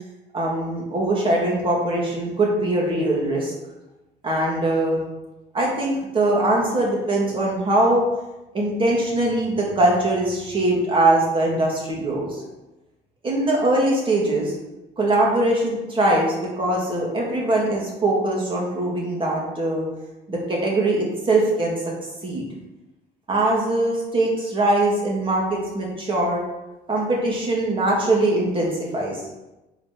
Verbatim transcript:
um, overshadowing cooperation could be a real risk. And uh, I think the answer depends on how intentionally the culture is shaped as the industry grows. In the early stages, collaboration thrives because uh, everyone is focused on proving that uh, the category itself can succeed. As uh, stakes rise and markets mature, competition naturally intensifies.